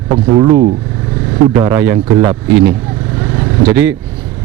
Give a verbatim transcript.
pembuluh udara yang gelap ini. Jadi